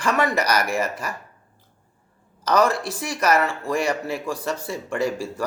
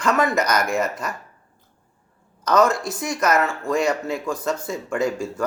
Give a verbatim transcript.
घमंड आ गया था और इसी कारण वे अपने को सबसे बड़े विद्वान